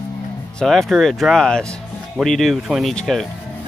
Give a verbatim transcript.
So after it dries, what do you do between each coat?